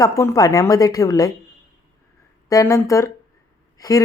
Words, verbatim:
कापून पाण्यामध्ये ठेवलं आहे. त्यानंतर हिर